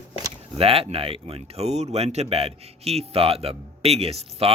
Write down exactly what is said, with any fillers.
That night, when Toad went to bed, he thought the biggest thought